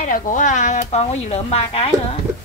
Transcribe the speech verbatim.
rồi của con có gì lượm ba cái nữa.